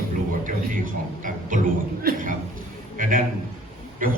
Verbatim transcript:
ตำรวจเจ้าที่ของต่างตำรวจนะครับดังนั้น